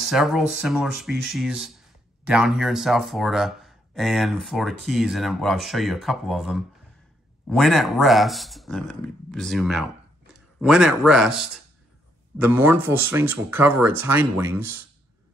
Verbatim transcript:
several similar species down here in South Florida and Florida Keys, and I'll show you a couple of them. When at rest, let me zoom out. When at rest, the mournful sphinx will cover its hind wings